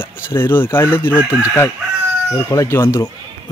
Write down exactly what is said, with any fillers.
சரி இருபது காயிலேருந்து இருபத்தஞ்சி காய் ஒரு குலைக்கு வந்துடும்.